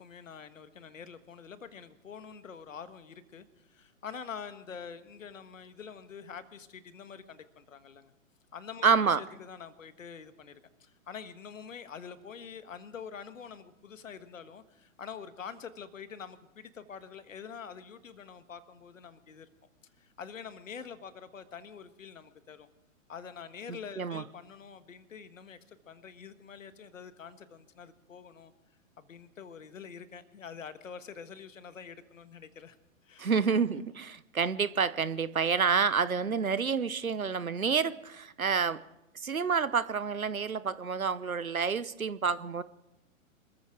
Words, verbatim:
நான் இன்ன வரைக்கும் நான் நேரில் போனதில்லை, பட் எனக்கு போகணுன்ற ஒரு ஆர்வம் இருக்குது. ஆனால் நான் இந்த இங்கே நம்ம இதில் வந்து ஹாப்பி ஸ்ட்ரீட் இந்த மாதிரி கண்டக்ட் பண்ணுறாங்கல்லங்க, அந்த மாதிரி விஷயத்துக்கு தான் நான் போயிட்டு இது பண்ணியிருக்கேன். ஆனால் இன்னமுமே அதில் போய் அந்த ஒரு அனுபவம் நமக்கு புதுசாக இருந்தாலும், ஆனால் ஒரு கான்செப்டில் போயிட்டு நமக்கு பிடித்த பாடல்கள் எதுனா அது யூடியூப்பில் நம்ம பார்க்கும்போது நமக்கு இது இருக்கும். அதுவே நம்ம நேரில் பார்க்குறப்ப தனி ஒரு ஃபீல் நமக்கு தரும். அதை நான் நேரில் ஃபீல் பண்ணணும் அப்படின்ட்டு இன்னமும் எக்ஸ்பெக்ட் பண்ணுறேன். இதுக்கு மேலேயாச்சும் ஏதாவது கான்செப்ட் வந்துச்சுன்னா அதுக்கு போகணும் அப்படின்ட்டு ஒரு இதில் இருக்கேன். அது அடுத்த வருஷம் ரெசல்யூஷனாக தான் எடுக்கணும்னு நினைக்கிறேன். கண்டிப்பா, கண்டிப்பா. ஏன்னா, அது வந்து நெறைய விஷயங்கள் நம்ம நேரு அ சினிமால பார்க்குறவங்க எல்லாம் நேர்ல பார்க்கும்போது, அவங்களோட லைவ் ஸ்ட்ரீம் பார்க்கும்போது